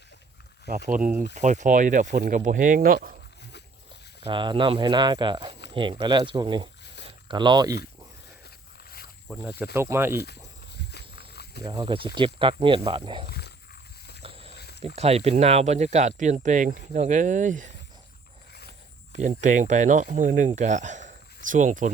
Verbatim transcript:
ว่าฝนพลอยๆเดี๋ยวฝนกับโบแห้งเนาะกะน้ำให้หน้ากะแห้งไปแล้วช่วงนี้กะรออีกฝนอาจจะตกมาอีกเดี๋ยวเขาก็จะเก็บกักเมียนบาทเนี่ยเป็นไข่เป็นนาวบรรยากาศเปลี่ยนแปลงพี่น้องเอ้ยเปลี่ยนแปลงไปเนาะมือหนึ่งกะช่วงฝน